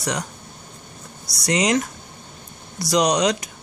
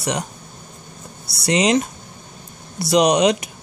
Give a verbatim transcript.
سين زائد